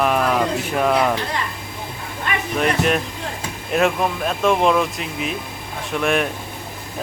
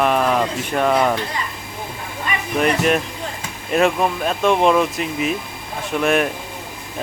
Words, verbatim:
বিশাল। তো এই যে এরকম এত বড় চিংড়ি আসলে